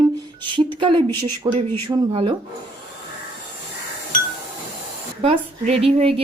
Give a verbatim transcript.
শীতকালে বিশেষ করে ভীষণ ভালো। বাস রেডি হয়ে গিয়ে